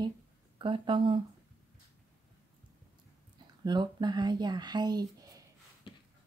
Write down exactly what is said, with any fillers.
ก็ต้องลบนะคะอย่าให้